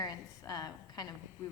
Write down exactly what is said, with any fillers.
parents uh, kind of, we